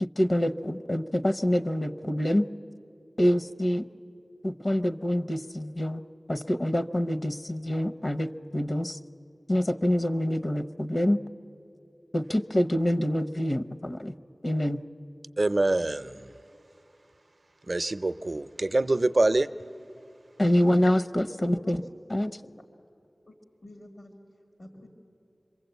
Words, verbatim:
chuter dans les pro- euh, ne pas se mettre dans les problèmes et aussi pour prendre de bonnes décisions parce qu'on doit prendre des décisions avec prudence. Sinon, ça peut nous emmener dans les problèmes dans tous les domaines de notre vie. Hein, Papa Malé. Amen. Amen. Merci beaucoup. Quelqu'un d'autre veut parler? Anyone else got something to add?